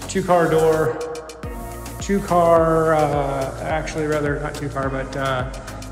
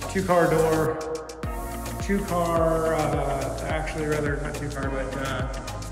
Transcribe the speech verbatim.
two car door, two car, uh, actually rather not two car, but uh,